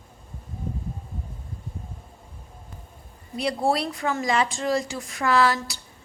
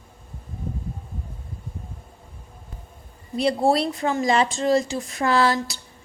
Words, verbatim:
We are going from lateral to front.